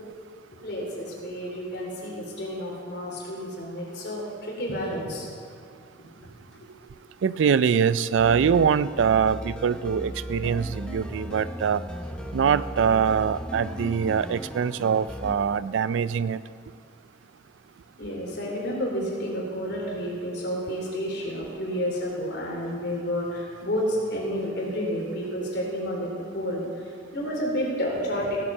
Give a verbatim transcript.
places where you can see the strain of mass tourism. It's a tricky balance. It really is. Uh, you want uh, people to experience the beauty, but uh, not uh, at the uh, expense of uh, damaging it. Yes, I remember visiting a coral reef in Southeast Asia a few years ago, and there were boats any- everywhere, people stepping on the coral. It was a bit uh, chaotic